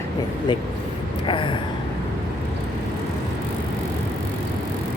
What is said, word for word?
เหล็ก